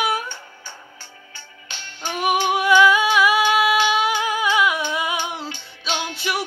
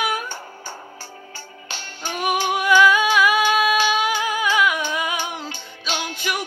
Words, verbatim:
Oh, don't you